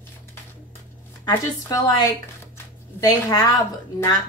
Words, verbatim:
I just feel like they have not